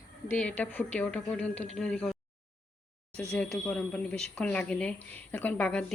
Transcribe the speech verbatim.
দিয়ে এটা ফুটে ওঠা পর্যন্ত দেরি করতে, যেহেতু গরম পানি বেশিক্ষণ লাগে না। এখন বাগার